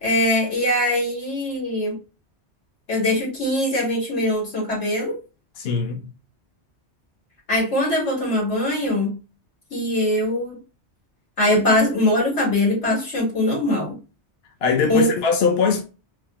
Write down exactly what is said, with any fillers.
É, e aí eu deixo quinze a vinte minutos no cabelo. Sim. Aí quando eu vou tomar banho, que eu. Aí eu passo, molho o cabelo e passo shampoo normal. Aí depois você Um- passa o pós.